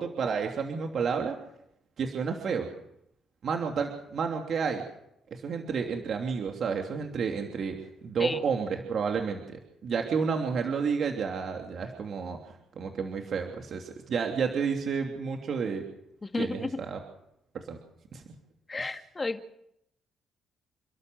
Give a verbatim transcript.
para esa misma palabra que suena feo. Mano, tal, mano, ¿qué hay? Eso es entre, entre amigos, ¿sabes? Eso es entre, entre dos Sí. hombres, probablemente. Ya que una mujer lo diga, ya, ya es como, como que muy feo. Pues es- es- ya, ya te dice mucho de quién es esa persona. Ok,